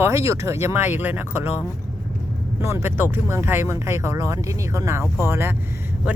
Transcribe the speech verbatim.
ขอให้หยุดเถอะอย่ามาอีกเลยนะขอร้องนู่นไปตกที่เมืองไทยเมืองไทยเขาร้อนที่นี่เขาหนาวพอแล้ว